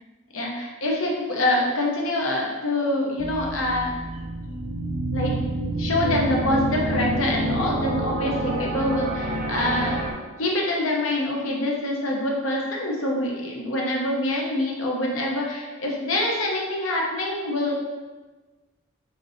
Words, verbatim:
Yeah, if you uh, continue uh, to you know uh, like show them the positive character and all, then obviously people will uh, keep it in their mind. Okay, this is a good person, so we, whenever we are in need or whenever if there is anything happening, we'll